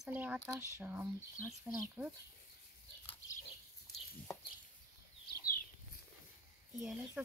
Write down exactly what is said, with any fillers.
să le atașăm, astfel încât ele să